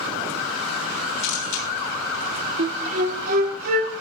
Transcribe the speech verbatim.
(no speech)